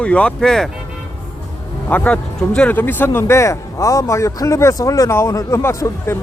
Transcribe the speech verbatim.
요 앞에 아까 좀 전에 좀 있었는데 아 막 클럽에서 흘러나오는 음악 소리 때문에